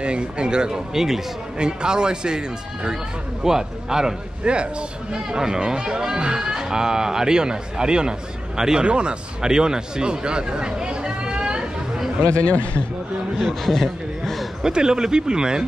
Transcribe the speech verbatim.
In, in Greco. English. And how do I say it in Greek? What? Aaron. Yes. I don't know. Uh, Arionas. Arionas. Arionas. Arionas. Arionas, sí. Oh, God, yeah. Hola, señor. What a lovely people, man.